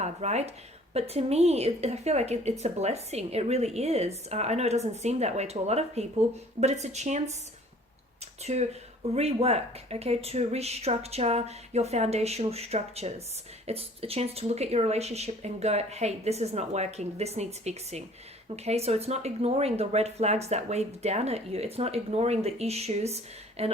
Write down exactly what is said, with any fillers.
hard, right? But to me, it, I feel like it, it's a blessing. It really is. Uh, I know it doesn't seem that way to a lot of people, but it's a chance to rework, okay, to restructure your foundational structures. It's a chance to look at your relationship and go, hey, this is not working. This needs fixing. Okay, so it's not ignoring the red flags that wave down at you. It's not ignoring the issues and